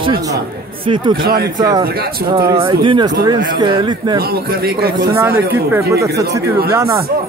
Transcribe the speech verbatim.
Si tudi članica edine slovenske elitne profesionalne ekipe B T C City Ljubljana.